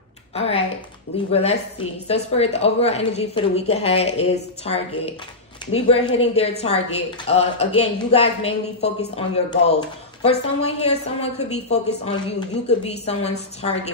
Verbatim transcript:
All right, Libra, let's see. So Spirit, the overall energy for the week ahead is target. Libra hitting their target. Uh, again, you guys mainly focus on your goals. For someone here, someone could be focused on you. You could be someone's target.